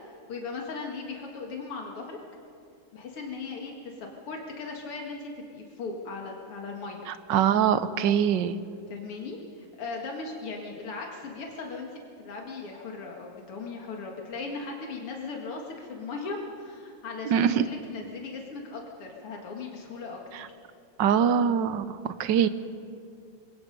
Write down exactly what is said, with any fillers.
ويبقى مثلا ايه بيحطوا ايديهم على ظهرك بحيث ان هي ايه تسبورت كده شويه ان انت تبقي فوق على على الميه. اه اوكي فاهماني؟ آه ده مش يعني العكس بيحصل لو انت بتلعبي حره او بتعومي حره، بتلاقي ان حد بينزل راسك في الميه علشان يقولك نزلي جسمك اكتر فهتعومي بسهوله اكتر. اه اوكي